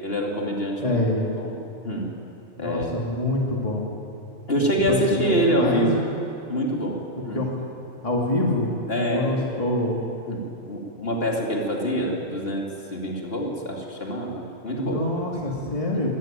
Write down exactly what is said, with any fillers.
Ele era um comediante É muito ele. bom. Hum, Nossa, é. muito bom. Eu cheguei a Você assistir assistiu ele ao vivo. demais? Muito bom. O que Hum. eu, ao vivo? É, Nossa, oh, uma peça que ele fazia, duzentos e vinte volts, acho que chamava. Muito bom. nossa, sério?